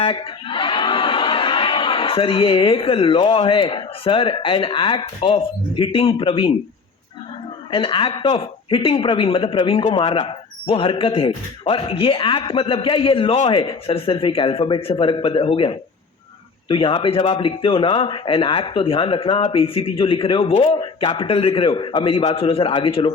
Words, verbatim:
Sir ये एक law है sir, an act of hitting Praveen, an act of hitting Praveen मतलब प्रवीण को मारना, वो हरकत है। और ये एक्ट मतलब क्या, ये लॉ है सर। सिर्फ एक अल्फाबेट से फर्क हो गया। तो यहां पे जब आप लिखते हो ना एन एक्ट, तो ध्यान रखना आप एसीटी जो लिख रहे हो वो कैपिटल लिख रहे हो। अब मेरी बात सुनो सर, आगे चलो।